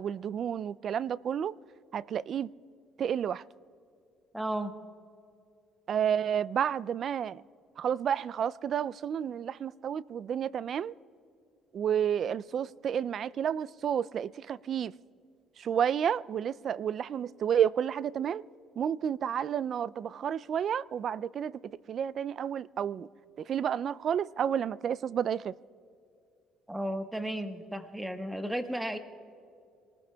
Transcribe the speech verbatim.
والدهون والكلام ده كله هتلاقيه تقل لوحده. اه آه بعد ما خلاص بقى احنا خلاص كده وصلنا ان اللحمه استوت والدنيا تمام والصوص تقل معاكي. لو الصوص لقيتيه خفيف شويه ولسه واللحمه مستويه وكل حاجه تمام، ممكن تعلي النار تبخري شويه وبعد كده تبقي تقفليها تاني اول او تقفلي بقى النار خالص اول لما تلاقي الصوص بدأ يخف. اه تمام صح، يعني لغايه ما